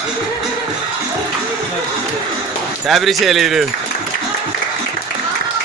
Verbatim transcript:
Təbrik edirik.